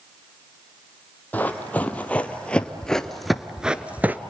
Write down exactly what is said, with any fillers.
(no speech)